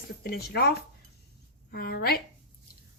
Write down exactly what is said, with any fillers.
to finish it off. All right.